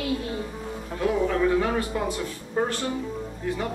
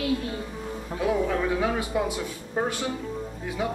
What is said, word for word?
Hello, I'm with a non-responsive person. He's not